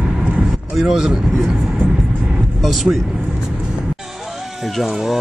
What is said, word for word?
Oh, you know, isn't it? Yeah. Oh, sweet. Hey, John, we're all